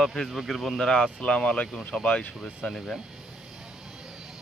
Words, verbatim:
ফেসবুকের বন্ধুরা আসসালামু আলাইকুম, সবাই শুভেচ্ছা নেবেন।